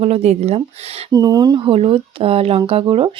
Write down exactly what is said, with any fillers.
গুলো দিয়ে দিলাম, নুন, হলুদ, লঙ্কা গুঁড়ো,